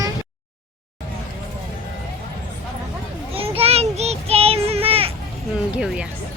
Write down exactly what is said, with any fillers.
घेऊया.